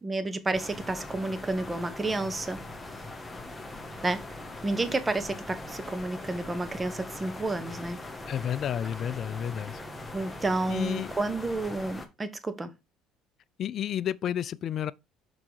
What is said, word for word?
Medo de parecer que tá se comunicando igual uma criança. Né. Ninguém quer parecer que tá se comunicando igual uma criança de cinco anos, né. É verdade, verdade, verdade. Então, E quando ai, desculpa. E e e depois desse primeiro